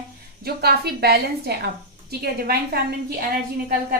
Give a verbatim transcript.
जो काफी बैलेंस्ड है अब, ठीक है। डिवाइन फेमिनिन की एनर्जी निकल कर